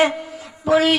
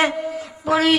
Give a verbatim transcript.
বলি